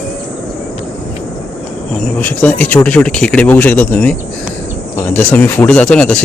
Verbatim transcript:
आणि बघू शकता हे छोटे छोटे खेकडे बघू शकता तुम्ही. जसं मी पुढे जातो ना तसे